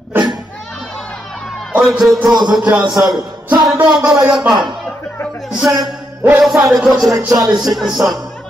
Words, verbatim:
one hundred thousand can't sell it. Charlie, don't bother your man. He said, where you find the culture like Charlie Sickness son?